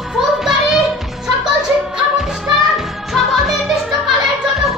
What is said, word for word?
ফৌজদারি সকল শিক্ষা প্রতিষ্ঠান সর্বনির্দিষ্টকালের জন্য